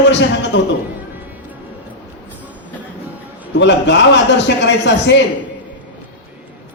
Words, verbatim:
वर्ष सांगत होतो, तुम्हाला गाव आदर्श करायचं असेल